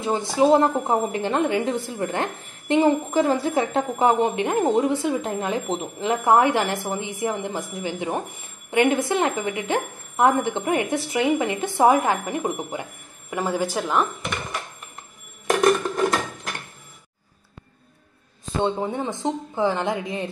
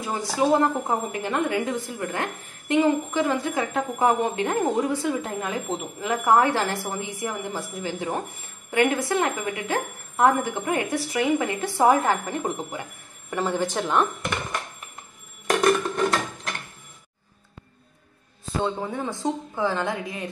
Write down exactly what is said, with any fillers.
கொஞ்சம் ஸ்லோவா தான் குக் ஆகும் அப்படிங்கறனால ரெண்டு விசில் விடுறேன். நீங்க உங்க குக்கர் வந்து கரெக்டா குக் ஆகும் அப்படின்னா நீங்க ஒரு விசில் விட்டீங்கனாலே போதும். நல்லா காய் தானே, சோ வந்து ஈஸியா வந்து மசிஞ்சு வெந்துரும். ரெண்டு விசில் நான் இப்ப விட்டுட்டு ஆறுனதுக்கு அப்புறம் எடுத்து ஸ்ட்ரெயின் பண்ணிட்டு சால்ட் ஆட் பண்ணி கொடுக்க போறேன். இப்ப நம்ம அதை வச்சிடலாம். சோ இப்போ வந்து நம்ம சூப் நல்லா ரெடி ஆயிடுச்சு.